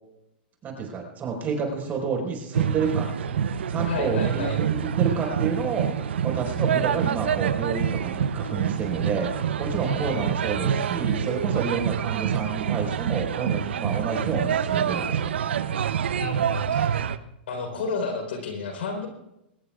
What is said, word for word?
なんていうんですか、その計画書通りに進んでるか、ちゃんとやってるかっていうのを私とプロが今こう確認してるので、もちろんコロナもそうですし、それこそいろんな患者さんに対しても同じような仕組みです。あのコロナの時には半分